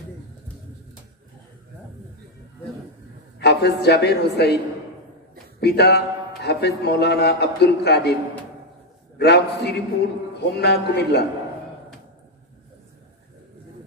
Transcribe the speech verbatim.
হাফেজ জাবের হোসেন, পিতা হাফেজ মৌলানা আব্দুল কাদের, গ্রাম শ্রীপুর, হোমনা, কুমিল্লা।